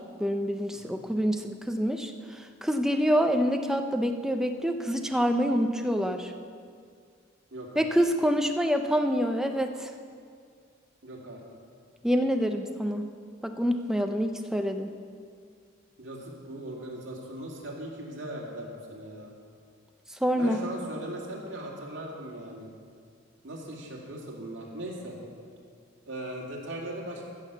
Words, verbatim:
bölüm birincisi, okul birincisi bir kızmış. Kız geliyor, elinde kağıtla bekliyor, bekliyor. Kızı çağırmayı unutuyorlar. Yok. Ve kız konuşma yapamıyor, evet. Yok abi. Yemin ederim sana. Bak unutmayalım, iyi ki söyledin. Yazık, bu organizasyonu nasıl yaptı? İyi ki bize verdiler bu sene ya. Sorma. Ben şu an söylemesem bile hatırlardım yani. Nasıl iş yapıyorsa bunlar. Neyse. Ee, detayları baş...